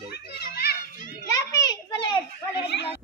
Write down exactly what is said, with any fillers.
Laki, balik, balik.